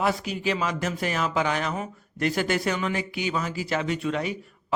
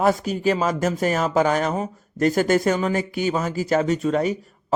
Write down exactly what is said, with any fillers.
पास की के माध्यम से यहाँ पर आया हूँ। जैसे तैसे उन्होंने की वहाँ की चाबी चुराई